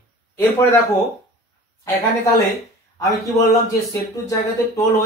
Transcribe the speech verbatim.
এরপরে দেখো এখানে তাহলে আমি কি বললাম যে সেট টুর জায়গাতে টোল